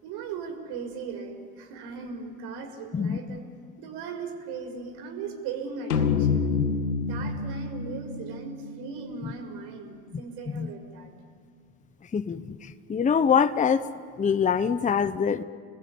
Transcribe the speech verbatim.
You know, you were crazy, right? And Cars replied that the world is crazy, I'm just paying attention. That line lives rent free in my mind since I have read that. You know what else lines has the